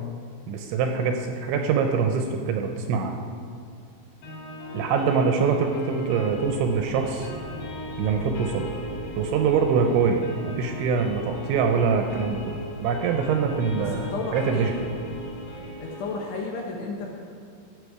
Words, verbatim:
باستخدام حاجات حاجات شبه الترانزستور كده لو تسمع عنها، لحد ما الإشارة تبدأ توصل للشخص اللي المفروض توصل له. توصل له برضه وهي قوية، مفيش فيها لا تقطيع ولا الكلام ده. بعد كده دخلنا في بس التطور الحاجات الديجيتال. حقيقي التطور الحقيقي بقى كان امتى؟